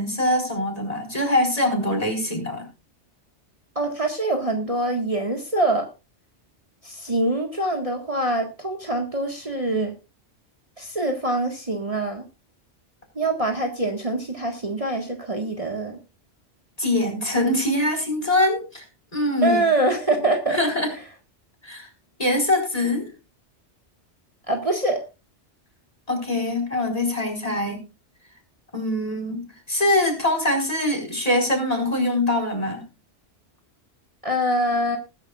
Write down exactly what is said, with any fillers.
颜色什么的嘛，就是还是有很多类型的嘛。哦，它是有很多颜色，形状的话通常都是四方形啦。要把它剪成其他形状也是可以的。剪成其他形状，嗯，嗯，颜色纸啊，不是，，OK，让我再猜一猜。嗯，是通常是学生们会用到的吗？呃，